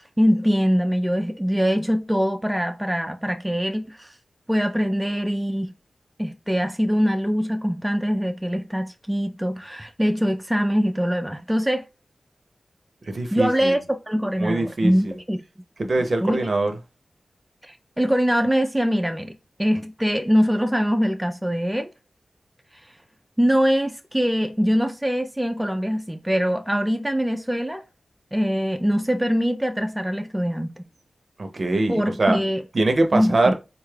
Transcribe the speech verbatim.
Entiéndame, yo he, yo he hecho todo para, para, para que él pueda aprender y este, ha sido una lucha constante desde que él está chiquito, le he hecho exámenes y todo lo demás. Entonces, Es yo hablé difícil, eso con el muy coordinador. Muy difícil. difícil, ¿Qué te decía el muy difícil. coordinador? El coordinador me decía, mira, Mary, este, nosotros sabemos del caso de él. No es que, yo no sé si en Colombia es así, pero ahorita en Venezuela eh, no se permite atrasar al estudiante Ok, o sea, porque... tiene que Ujú. pasar